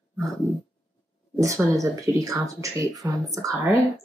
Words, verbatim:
Um, this one is a beauty concentrate from Sakara.